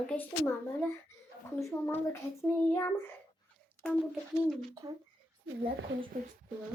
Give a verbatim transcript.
Geçtim ben böyle konuşmamazlık etmeyeceğim. Ben burada yine sizle konuşmak istiyorum.